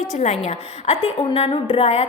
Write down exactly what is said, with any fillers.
ਚਲਾਈਆਂ ਅਤੇ ਉਹਨਾਂ ਨੂੰ ਡਰਾਇਆ